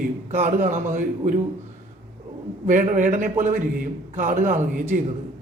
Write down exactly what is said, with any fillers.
കാട് കാണാൻ ഒരു വേട വേടനെ പോലെ വരികയും കാട് കാണുകയും ചെയ്തത്.